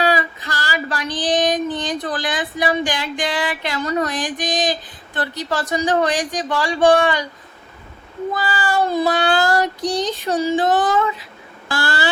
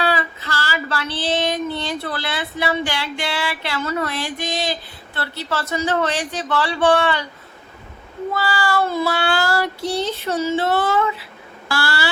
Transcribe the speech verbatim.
খাট বানিয়ে নিয়ে চলে আসলাম। দেখ দেখ কেমন হয়েছে, তোর কি পছন্দ হয়েছে বল বল। ওয়াও মা কি সুন্দর।